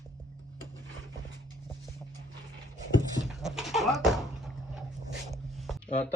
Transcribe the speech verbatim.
At